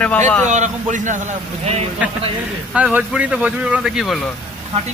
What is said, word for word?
बाबा भोजपुरी तो भोजपुरी बोलो।